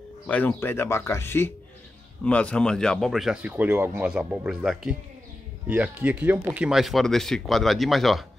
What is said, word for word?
Mais um pé de abacaxi. Umas ramas de abóbora. Já se colheu algumas abóboras daqui. E aqui, aqui é um pouquinho mais fora desse quadradinho. Mas ó,